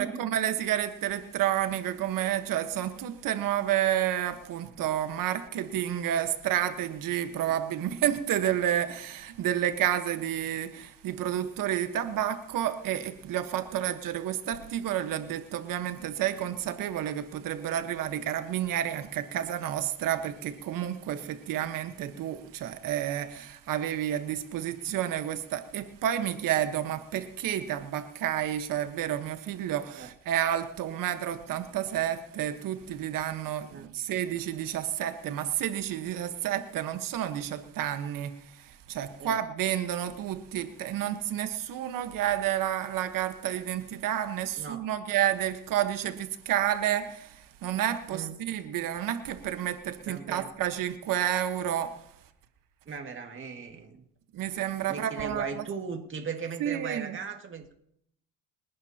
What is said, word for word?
È come le sigarette elettroniche, come, cioè sono tutte nuove appunto marketing strategy probabilmente delle, delle case di, di produttori di tabacco e, e gli ho fatto leggere questo articolo e gli ho detto ovviamente sei consapevole che potrebbero arrivare i carabinieri anche a casa nostra perché comunque effettivamente tu cioè, eh, avevi a disposizione questa e poi mi chiedo ma perché i tabaccai, cioè è vero mio figlio è alto uno e ottantasette m, tutti gli danno sedici diciassette, ma sedici diciassette non sono diciotto anni, cioè qua vendono tutti, te- non, nessuno chiede la, la carta d'identità, No. nessuno chiede il codice fiscale, non è Mm. possibile, non è che per metterti in tasca Davvero. cinque euro Ma veramente. mi sembra Metti proprio nei una guai cosa... tutti, perché mentre ne guai il Sì. ragazzo,